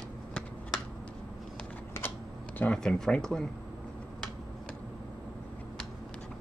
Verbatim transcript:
Jonathan Franklin.